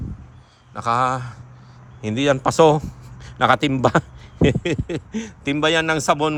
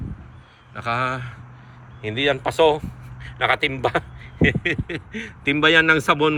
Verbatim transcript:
Naka, hindi yan paso, nakatimba. Timba yan ng sabon